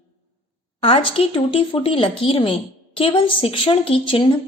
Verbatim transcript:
आज की टूटी फूटी लकीर में केवल शिक्षण की चिन्ह